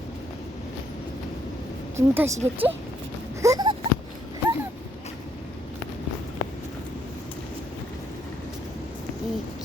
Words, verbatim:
김 탓이겠지? 이